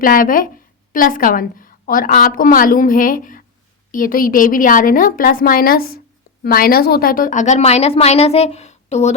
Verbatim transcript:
Multiply by plus का one. और आपको मालूम है, ये तो टेबल याद है ना, प्लस माइनस माइनस होता है, तो अगर माइनस माइनस है तो वो